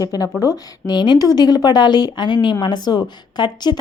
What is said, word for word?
చెప్పినప్పుడు నేనెందుకు దిగులు పడాలి అని నీ మనసు ఖచ్చితంగా